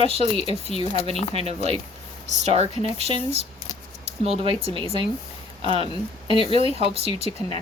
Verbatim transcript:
especially if you have any kind of like star connections. Moldavite's amazing. Um, and it really helps you to connect